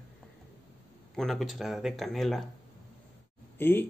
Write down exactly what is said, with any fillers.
una cucharada de canela y